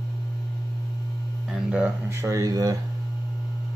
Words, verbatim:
and uh, I'll show you the